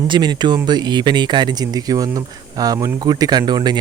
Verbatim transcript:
അഞ്ച് മിനിറ്റ് മുമ്പ് ഈവൻ ഈ കാര്യം ചിന്തിക്കുമെന്നും മുൻകൂട്ടി കണ്ടുകൊണ്ട്